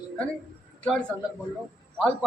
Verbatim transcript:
కానీ ఇట్లాంటి సందర్భంలో వాళ్ళు